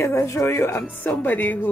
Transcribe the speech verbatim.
As I show you, I'm somebody who